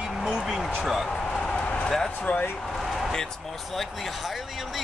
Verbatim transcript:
moving truck. That's right. It's most likely highly illegal.